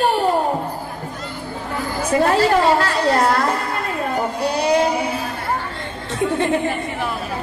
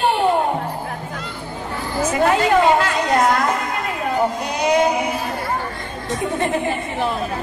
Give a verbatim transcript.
Selayo ya. Oke.